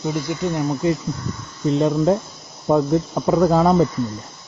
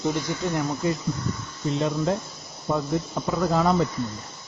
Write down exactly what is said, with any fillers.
പിടിച്ചിട്ട് നമുക്ക് പില്ലറിൻ്റെ പകുതി അപ്പുറത്ത് കാണാൻ പറ്റുന്നില്ല.